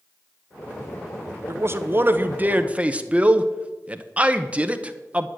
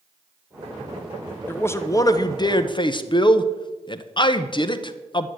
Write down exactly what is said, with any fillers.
There wasn't one of you dared face Bill, and I did it. A